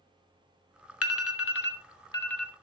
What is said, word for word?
(no speech)